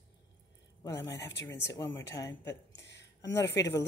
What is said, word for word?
Well, I might have to rinse it one more time, but I'm not afraid of a